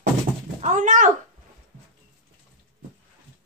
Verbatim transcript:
Oh no!